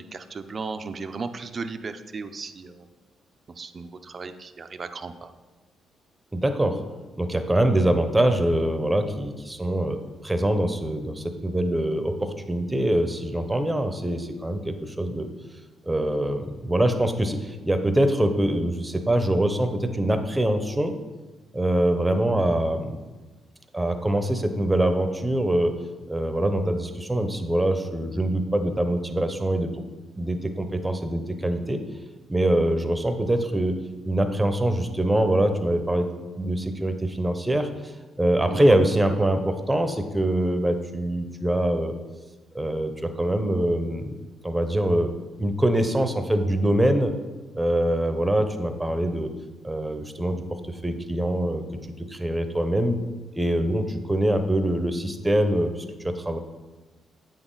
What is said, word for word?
carte blanche, donc j'ai vraiment plus de liberté aussi, heu, dans ce nouveau travail qui arrive à grands pas. D'accord, donc il y a quand même des avantages, heu, voilà, qui qui sont, heu, présents dans ce dans cette nouvelle, heu, opportunité, heu, si je l'entends bien. C'est c'est quand même quelque chose de, heu, voilà, je pense que c'est il y a peut-être, peu je sais pas, je ressens peut-être une appréhension, heu, vraiment à à commencer cette nouvelle aventure, heu heu, voilà, dans ta discussion, même si voilà, je je ne doute pas de ta motivation et de ton de tes compétences et de tes qualités. Mais, heu, je ressens peut-être, heu, une appréhension justement, voilà, tu m'avais parlé de sécurité financière. Heu, après il y a aussi un point important, c'est que, bah, tu tu as, heu heu, tu as quand même, hem, on va dire, heu, une connaissance en fait du domaine. Heu, voilà, tu m'as parlé de, heu, justement du portefeuille client, heu, que tu te créerais toi-même et heu, bon, tu connais un peu le le système, heu, puisque tu as trava